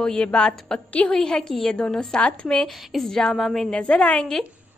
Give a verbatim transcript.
तो ये बात पक्की हुई है कि ये दोनों साथ में इस ड्रामा में नज़र आएंगे।